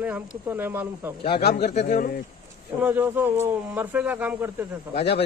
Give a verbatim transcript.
हमको तो नहीं मालूम था। क्या काम करते थे उन्होंने? जो सो वो मरफे का काम करते थे सब।